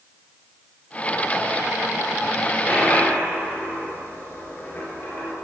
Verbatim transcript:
(no speech)